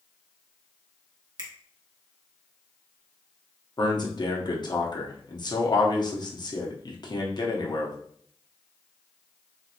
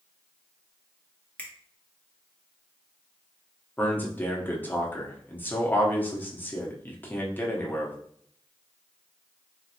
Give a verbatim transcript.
Vern's a damn good talker, and so obviously sincere that you can't get anywhere with him.